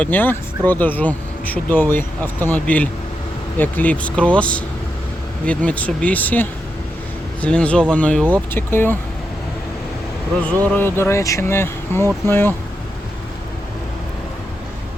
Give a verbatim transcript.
Дня в продажу чудовий автомобіль Eclipse Cross від Mitsubishi з лінзованою оптикою, прозорою, до речі, не мутною.